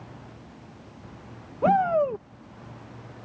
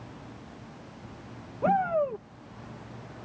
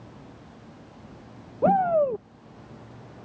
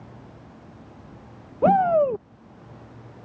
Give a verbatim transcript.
Woo!